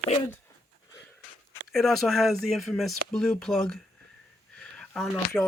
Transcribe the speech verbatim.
And it also has the infamous blue plug. I don't know if y'all